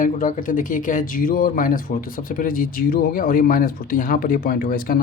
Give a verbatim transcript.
Line को draw करते हैं। देखिए क्या है, जीरो और माइनस फोर, तो सबसे पहले जी जीरो हो गया और ये माइनस फोर, तो यहाँ पर ये पॉइंट होगा, इसका